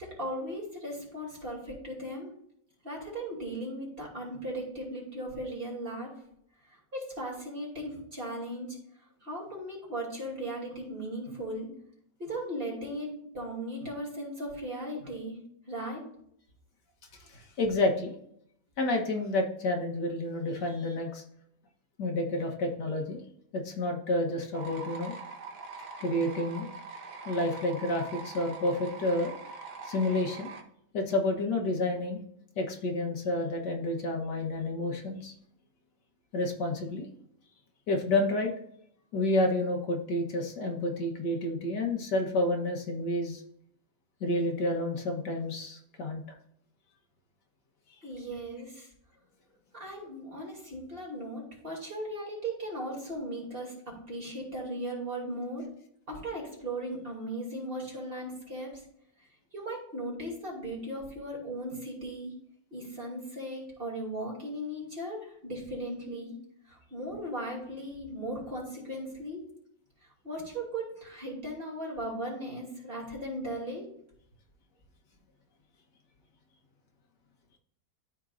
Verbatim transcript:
that always responds perfect to them rather than dealing with the unpredictability of a real life. It's fascinating challenge how to make virtual reality meaningful without letting it dominate our sense of reality, right? Exactly. And I think that challenge will, you know, define the next decade of technology. It's not uh, just about, you know, creating lifelike graphics or perfect uh, simulation. It's about, you know, designing experience uh, that enrich our mind and emotions responsibly. If done right, V R, you know, could teach us empathy, creativity, and self-awareness in ways reality alone sometimes can't. Yes. And on a simpler note, virtual reality can also make us appreciate the real world more. After exploring amazing virtual landscapes, you might notice the beauty of your own city, a sunset, or a walk in nature differently, more vividly, more consequently. Virtual could heighten our awareness rather than dull it.